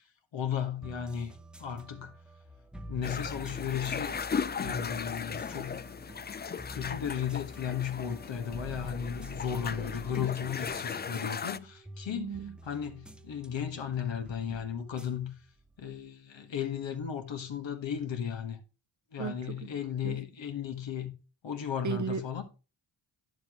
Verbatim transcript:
O da yani artık nefes alışverişi yani çok kötü derecede etkilenmiş boyuttaydı. Bayağı hani zorlanıyordu, gırıltını hissediyordu ki hani genç annelerden yani bu kadın ellilerin ortasında değildir yani. Yani Evet, çok elli elli iki o civarlarda elli falan.